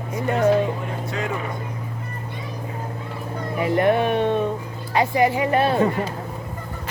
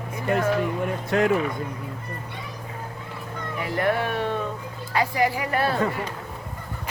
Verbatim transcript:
Hello. Turtles. Hello. I said hello.